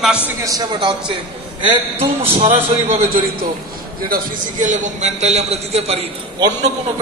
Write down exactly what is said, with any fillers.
nursing এর সেবাটা হচ্ছে একদম সরাসরি ভাবে জড়িত, যেটা ফিজিক্যাল এবং মেন্টালি আমরা দিতে পারি অন্য কোনো